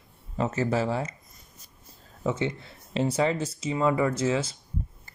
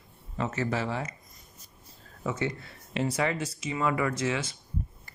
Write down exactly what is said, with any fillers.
Okay, bye bye. Okay, inside the schema.js